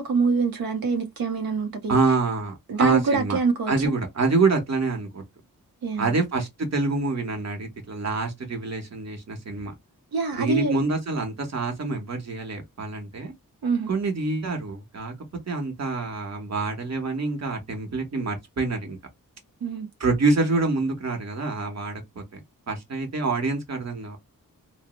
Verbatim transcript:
ఒక మూవీ ఉంది చూడు అంటే నిత్యమేన అని ఉంటది. ఆ! ఆ దాన్ని కూడా సినిమా. అట్లే అది అనుకోవచ్చా? గూడా, అది గూడా అట్లనే అనుకోవచ్చు. యాహ్! అదే ఫస్ట్ తెలుగు మూవీ నన్నడిగితే ఇట్లా లాస్ట్ రివీలేషన్ జేసిన సినిమా. యాహ్! అది దీనికి ముందసలు అంత సాహసం ఎవ్వరు జేయలే చెప్పాలంటే. హుహు. కొన్ని తీశారు. కాకపోతే అంత వాడలేవని ఇంకా ఆ టెంప్లేట్‌ని మర్చిపోయినారింక. హ్మ్. ప్రొడ్యూసర్స్ గూడా ముందుకు రారు గదా! వాడకపోతే. ఫస్ట్ అయితే ఆడియన్స్‌కి అర్థం గావు.